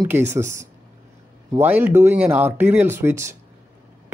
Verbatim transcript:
cases. While doing an arterial switch,